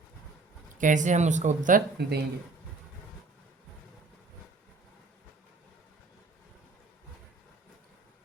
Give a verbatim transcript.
कैसे हम उसका उत्तर देंगे।